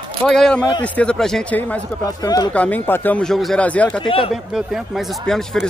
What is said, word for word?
Fala galera, maior tristeza pra gente aí, mais um campeonato ficando pelo caminho, empatamos o jogo zero a zero, catei até bem pro meu tempo, mas os pênaltis, infelizmente.